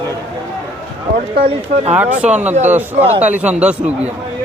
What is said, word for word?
આઠસો ને દસ અડતાલીસો ને દસ રૂપિયા.